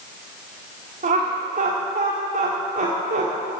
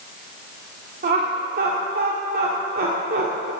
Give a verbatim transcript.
(no speech)